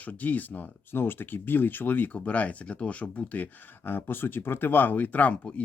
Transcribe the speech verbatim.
що дійсно, знову ж таки, білий чоловік обирається для того, щоб бути, по суті, противагою і Трампу, і